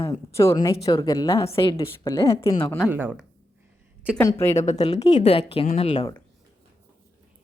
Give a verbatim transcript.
ಚೋರು ನೈಚೋರಿಗೆಲ್ಲ side dish ಪಲ್ಲೆ ತಿನ್ನೋಕೆ ನಲ್ಲ ಉಡು. Chicken ಫ್ರೈಡ ಬದಲಿಗೆ ಇದು ಹಾಕಿ ಹಂಗೆ ನಲ್ಲ ಉಡು.